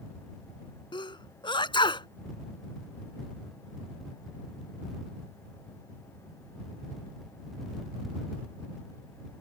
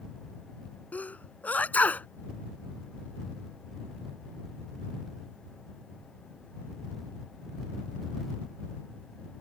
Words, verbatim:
(no speech)